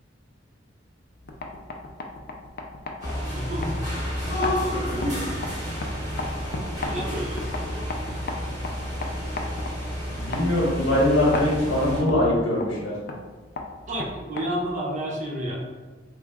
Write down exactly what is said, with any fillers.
Bilmiyorum, uzaylılar benim anımı layık görmüşler. Bak, uyandılar, her şey rüya.